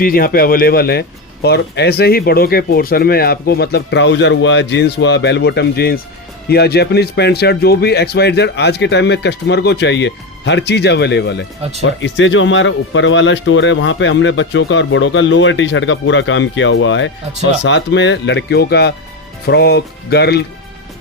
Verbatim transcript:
चीज़ यहाँ पे अवेलेबल है। और ऐसे ही बड़ों के पोर्शन में आपको मतलब ट्राउज़र हुआ, जीन्स हुआ, बेल बॉटम जीन्स या जैपनीज पैंट शर्ट, जो भी एक्स वाई जेड आज के टाइम में कस्टमर को चाहिए, हर चीज अवेलेबल है। अच्छा। और इससे जो हमारा ऊपर वाला स्टोर है वहाँ पे हमने बच्चों का और बड़ों का लोअर टी शर्ट का पूरा काम किया हुआ है। अच्छा। और साथ में लड़कियों का फ्रॉक, गर्ल